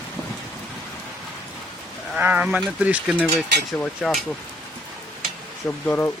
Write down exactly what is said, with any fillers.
А в мене трішки не вистачило часу, щоб